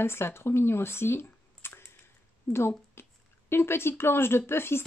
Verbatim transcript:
Cela trop mignon aussi. Donc une petite planche de Puffy